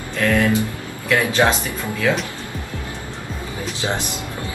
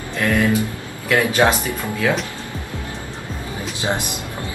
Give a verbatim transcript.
and you can adjust it from here. Adjust from